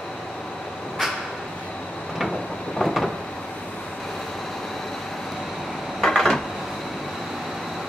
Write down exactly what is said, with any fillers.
(no speech)